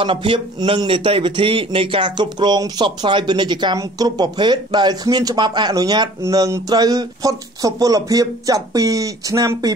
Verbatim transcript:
นเพียบหนึ่งในเตยวิธีในการกรุบกรองสอบสายเป็นกิจกรรมกรุบประเภทได้ขมิ้นฉบับอนุญาตหนึ่งเตยพดสปลเพียบจัดปีชนามปี